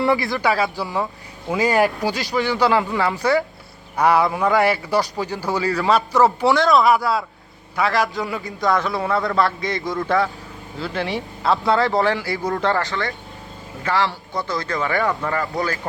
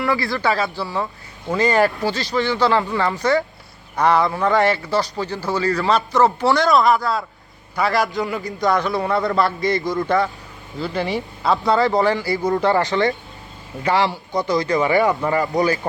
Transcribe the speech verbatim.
অন্য কিছু টাকার জন্য উনি এক পঁচিশ পর্যন্ত নামছে, আর ওনারা এক দশ পর্যন্ত বলে দিয়েছে মাত্র পনেরো হাজার টাকার জন্য। কিন্তু আসলে ওনাদের ভাগ্যে এই গরুটা বুঝলেনি। আপনারাই বলেন এই গরুটার আসলে দাম কত হইতে পারে, আপনারা বলে